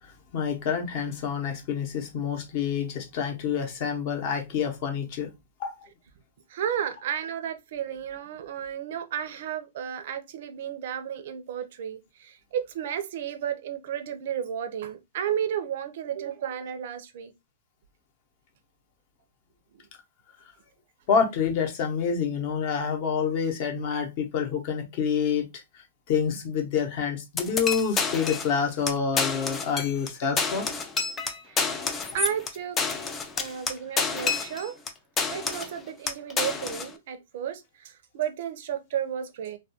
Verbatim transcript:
My current hands on experience is mostly just trying to assemble IKEA furniture. Huh, I know that feeling, you know. Uh, no, I have uh, actually been dabbling in pottery. It's messy but incredibly rewarding. I made a wonky little planner last week. Pottery, that's amazing. You know, I have always admired people who can create things with their hands. Did you take a class or are you self taught? I took a beginner's workshop. It was a bit intimidating at first, but the instructor was great.